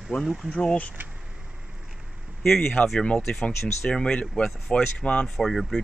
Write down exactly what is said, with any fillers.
Window controls. Here you have your multifunction steering wheel with voice command for your Bluetooth